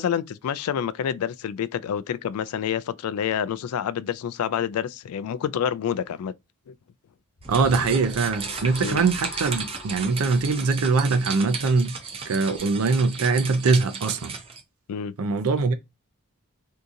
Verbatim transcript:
مثلًا تتمشى من مكان الدرس لبيتك أو تركب مثلًا هي الفترة اللي هي نُص ساعة قبل الدرس، نُص ساعة بعد الدرس، آآ ممكن تغيّر مودك عامةً. اه ده حقيقي فعلا ان انت كمان حتى يعني انت لما تيجي تذاكر لوحدك عامة كاونلاين وبتاع انت بتزهق اصلا. إمم. فالموضوع مهم.